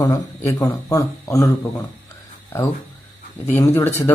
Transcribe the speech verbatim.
कौन ए कौन कौन अनुरूप कोण आउ एमती गोटे छेद